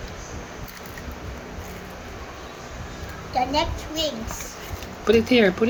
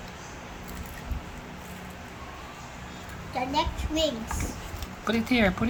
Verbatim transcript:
The next wings. Put it here. Put it